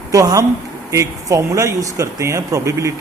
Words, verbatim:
तो हम एक फॉर्मूला यूज़ करते हैं प्रोबेबिलिटी